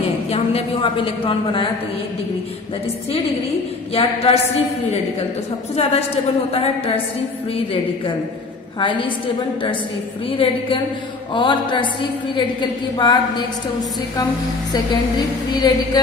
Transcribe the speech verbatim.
कि हमने अभी वहां पे इलेक्ट्रॉन बनाया तो ये degree that is three degree या टर्सरी फ्री रेडिकल। तो सबसे ज्यादा स्टेबल होता है tertiary free radical, highly stable tertiary free radical. और टर्सरी फ्री रेडिकल के बाद नेक्स्ट है उससे कम सेकेंडरी फ्री रेडिकल।